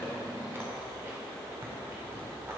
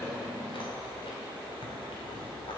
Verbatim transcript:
(no speech)